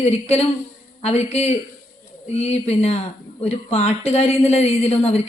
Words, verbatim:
ഒരിക്കലും അവർക്ക് ഈ പിന്നെ ഒരു പാട്ടുകാരി എന്നുള്ള രീതിയിലൊന്നും അവർക്ക്